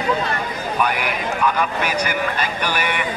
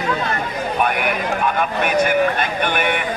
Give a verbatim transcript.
পায়ে আঘাত পেয়েছেন অ্যাঙ্কেলে।